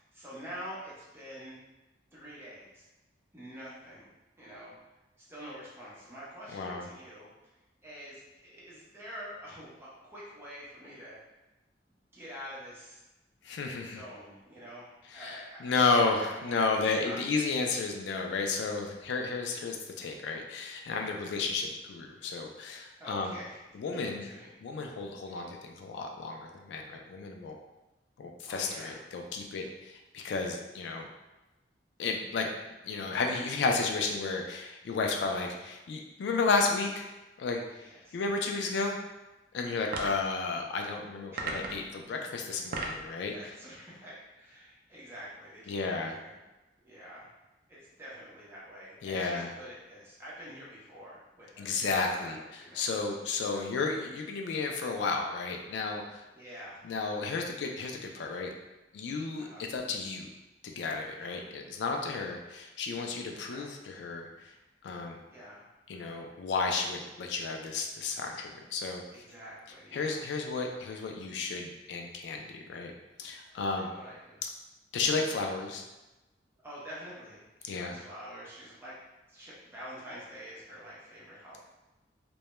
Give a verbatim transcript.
So now it's been three days, nothing, you know, still no response. So my question to Wow. you is, is there a, a quick way for me to get out of this zone? You know, I, I, No, no. The the easy answer is no, right? So here here's here's the take, right? And I'm the relationship guru. So um okay, give it to women me. women hold hold on to things a lot longer than men, right? Women will will fester Okay, it. They'll keep it because, you know, it like, you know, have you, you've had a situation where your wife's probably like, you, you remember last week? Or like, you yes, remember two weeks ago? And you're like, uh, I don't remember what I ate for breakfast this morning, right? that's right. Exactly. They keep track. Yeah, Yeah, it's definitely that way. Men are yeah. good at this. I've been here before with this. Exactly. You know. So so So you're you're gonna be in it for a while, right? Now yeah. now here's the good here's the good part, right? You Uh-huh. It's up to you to get out of it, right? It's not up to her. She wants you to prove to her um, Yeah. you know, why she would let you have this this sacrament. So Exactly. here's here's what here's what you should and can do, right? Tell me Um, what I do. does she like flowers? Oh, definitely. She Yeah. likes flowers. She's like, sh Valentine's Day is her like favorite holiday.